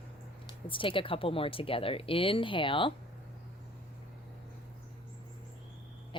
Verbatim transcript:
Let's take a couple more together. Inhale.